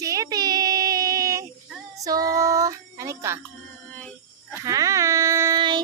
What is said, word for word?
Titi. So, ano ka? Hi.